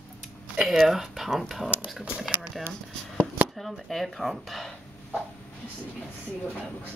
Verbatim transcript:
air pump. Oh, I'm just gonna put the camera down. Turn on the air pump. Just so you can see what that looks